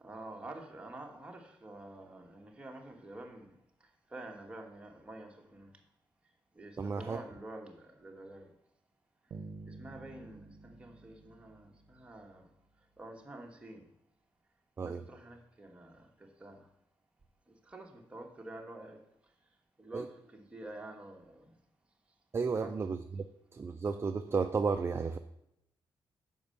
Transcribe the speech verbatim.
اه عارف، انا عارف آه، ان في اماكن في اليابان فيها ينابيع مياه- ميه سخنه طب ما بيستخدموها حلو. اللي هو ال- للعلاج. اسمها باين، استنى كده نسيت اسمها اسمها اه اسمها اونسين. الناس ايوه. بتروح هناك آه، ترتاح، تتخلص من التوتر، يعني اللي هو اللي هو أي- تفك الضيقة يعني و- ايوه يا ابني، فاهم. بالظبط بالظبط، ودي تعتبر يعني